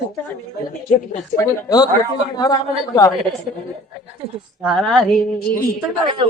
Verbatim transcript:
Hari